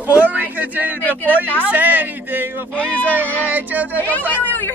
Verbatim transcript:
Before we continue, before you say anything, before you say, hey, children,